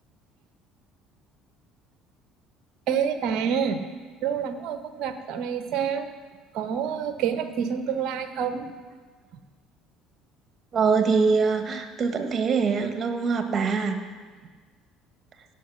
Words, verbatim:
Ê bà, lâu lắm rồi không gặp, dạo này sao? Có ờ, kế hoạch gì trong tương lai không? Ờ thì ờ, tôi vẫn thế để lâu không gặp bà.